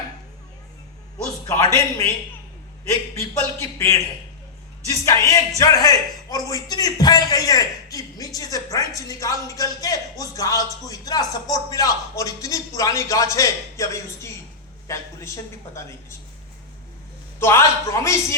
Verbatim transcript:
उस गार्डन में एक पीपल की पेड़ है जिसका एक जड़ है और वो इतनी फैल गई है कि नीचे से ब्रांच निकाल निकल के उस गाछ को इतना सपोर्ट मिला और इतनी पुरानी गाछ है कि अभी उसकी कैलकुलेशन भी पता नहीं किसी। तो आज प्रॉमिस